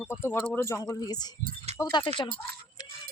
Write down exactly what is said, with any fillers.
কত বড় বড় জঙ্গল হয়ে গেছে। বাবু তাতে চলো।